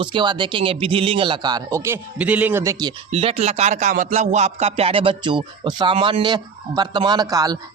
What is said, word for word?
उसके बाद देखेंगे विधिलिंग लकार। ओके, विधिलिंग देखिए, लेट लकार का मतलब हुआ आपका प्यारे बच्चों सामान्य वर्तमान काल